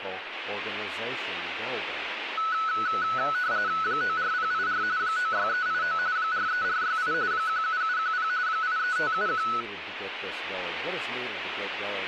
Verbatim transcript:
political organization building. We can have fun doing it, but we need to start now and take it seriously. So what is needed to get this going? What is needed to get going